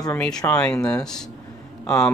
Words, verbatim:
for me trying this. Um,